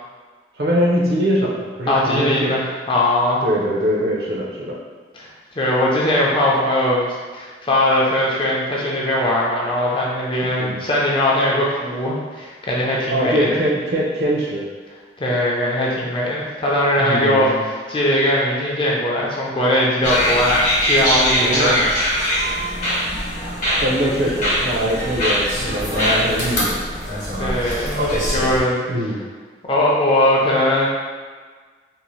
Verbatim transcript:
上面是吉林省，不是啊，吉林的。吉林市。啊，对对对对，是的，是的。就是我之前有看到朋友发了朋友圈，他去那边玩儿嘛，然后他那边嗯，山顶上好像有个湖，感觉还挺哦，对，美的。天天天池。对，感觉还挺美的。他当时还给我嗯，寄了一个明信片过来，从国内寄到国外，寄了好几个月。那那确实，看来这个能能来的意义。对，就是嗯。我我可能